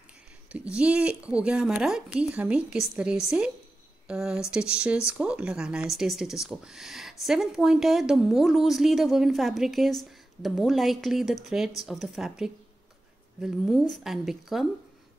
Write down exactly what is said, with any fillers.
तो ये हो गया हमारा कि हमें किस तरह से स्टिचेस uh, को लगाना है, स्टे स्टिचेस को। सेवेंथ पॉइंट है, the more loosely the woven fabric is, the more likely the threads of the fabric will move and become